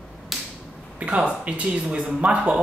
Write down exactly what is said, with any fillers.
because it is with multiple